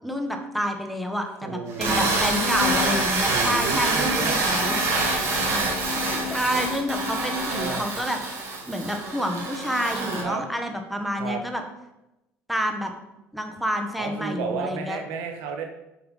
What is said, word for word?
นุ่นแบบตายไปแล้วอะแต่แบบเป็นแบบแฟนเก่าอะไรอย่างเงี้ยใช่ใช่นุ่นเป็นอย่างนั้นใช่นุ่นแบบเขาเป็นผีเขาก็แบบเหมือนแบบห่วงผู้ชายอยู่เนาะอะไรแบบประมาณเนี้ยก็แบบตามแบบรังควานแฟอ๋อนใหม่อยู่คือแบบว่าไม่ให้อะไรเงี้ยไม่ให้เขาได้